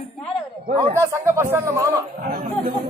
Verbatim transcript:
சங்க பஸ் ஸ்டாண்ட்ல மாமா